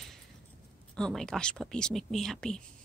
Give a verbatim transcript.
Oh my gosh, puppies make me happy.